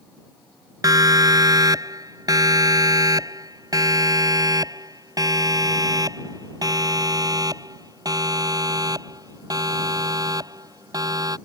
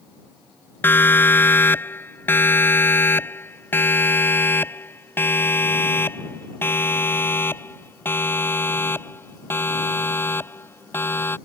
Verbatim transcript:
(no speech)